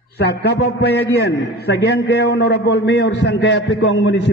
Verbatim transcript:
Sa kapapayagyan sa Giangkay Honorable Mayor sang Kayapikong Municipality